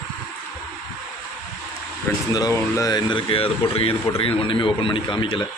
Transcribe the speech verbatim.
Friends இந்த தடவை உள்ள என்ன இருக்குது அது போட்டிருக்கீங்க இது போட்டிருக்கீங்க ஒன்றுமே ஓப்பன் பண்ணி காமிக்கலை.